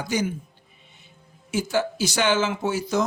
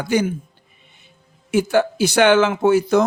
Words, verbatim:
natin. Ita, isa lang po ito